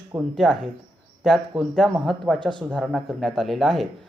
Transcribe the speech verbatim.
कोणते आहेत, त्यात कोणत्या महत्त्वाच्या सुधारणा करण्यात आलेल्या आहेत